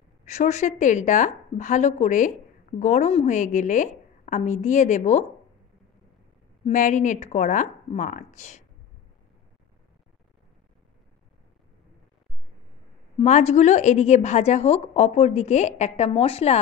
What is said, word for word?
সরষের তেলটা ভালো করে গরম হয়ে গেলে আমি দিয়ে দেব ম্যারিনেট করা মাছ। মাছগুলো এদিকে ভাজা হোক, অপরদিকে একটা মশলা